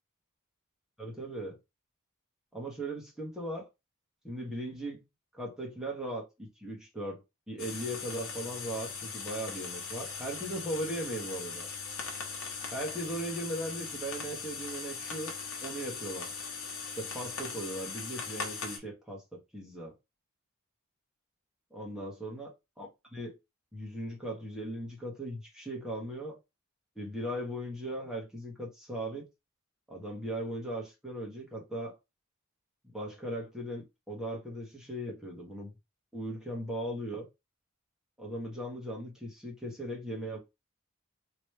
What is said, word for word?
Tabii tabii. Ama şöyle bir sıkıntı var. Şimdi birinci kattakiler rahat. iki, üç, dört. Bir elliye kadar falan rahat. Çünkü bayağı bir yemek var. Herkesin favori yemeği bu arada. Herkes oraya girmeden diyor ki benim en sevdiğim yemek şu. Onu yapıyorlar. İşte pasta koyuyorlar. Bir diyor ki benim en sevdiğim şey pasta, pizza. Ondan sonra ama hani yüzüncü kat, yüz ellinci kata hiçbir şey kalmıyor. Ve bir ay boyunca herkesin katı sabit. Adam bir ay boyunca açlıktan ölecek. Hatta baş karakterin oda arkadaşı şey yapıyordu. Bunu uyurken bağlıyor. Adamı canlı canlı kesi, keserek yemeğe